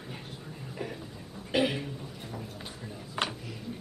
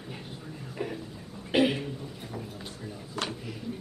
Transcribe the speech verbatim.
Yeah, just print it out.